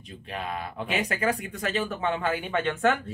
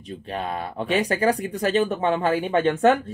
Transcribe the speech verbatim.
juga. Oke, okay, saya kira segitu saja untuk malam hari ini Pak Johnson.